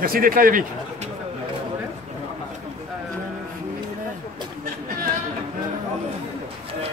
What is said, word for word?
Merci d'être là, Eric.